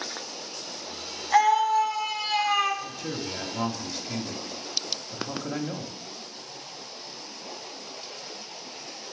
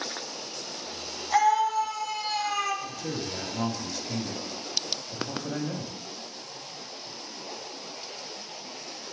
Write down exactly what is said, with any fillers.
Terribly I had marvelous kingdom, but how could I know?